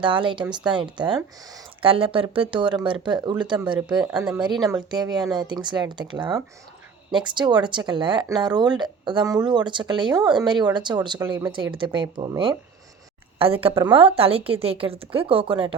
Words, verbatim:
தால் items தான் எடுத்தேன். கடலைப்பருப்பு, துவரம்பருப்பு, உளுத்தம்பருப்பு அந்த மாதிரி நம்மளுக்கு தேவையான திங்ஸ்லாம் எடுத்துக்கலாம். நெக்ஸ்ட்டு உடச்சக்கல்லை. நான் ரோல்டு அதான் முழு உடச்சக்கல்லையும் அதுமாரி உடச்ச உடச்சக்கல்லையுமே எடுத்துப்பேன் எப்போவுமே. அதுக்கப்புறமா தலைக்கு தேய்க்கிறதுக்கு கோகோனட்